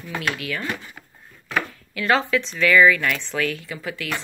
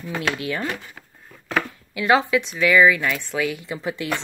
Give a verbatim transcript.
medium. And it all fits very nicely. You can put these